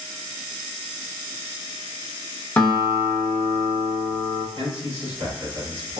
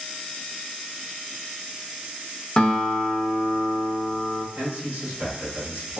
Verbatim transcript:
Nancy suspected that his